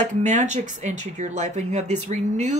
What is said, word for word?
like magic's entered your life and you have this renewed